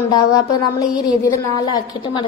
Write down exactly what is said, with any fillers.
ഉണ്ടാവുക. അപ്പോൾ നമ്മൾ ഈ രീതിയിൽ നാലാക്കിയിട്ട് മടക്കി